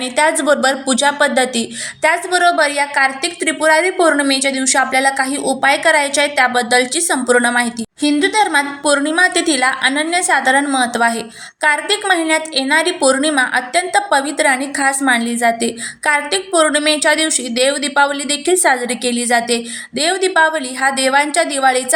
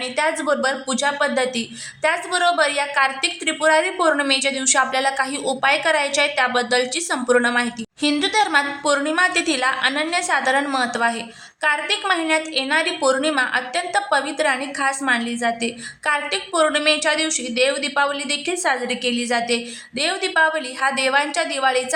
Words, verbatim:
आणि त्याचबरोबर पूजा पद्धती, त्याचबरोबर या कार्तिक त्रिपुरारी पौर्णिमेच्या दिवशी आपल्याला काही उपाय करायचे आहेत त्याबद्दलची संपूर्ण माहिती। हिंदू धर्मात पौर्णिमा तिथीला अनन्यसाधारण महत्त्व आहे। कार्तिक महिन्यात येणारी पौर्णिमा अत्यंत पवित्र आणि खास मानली जाते। कार्तिक पौर्णिमेच्या दिवशी देव दीपावली देखील साजरी केली जाते। देव दीपावली हा देवांच्या दिवाळीचा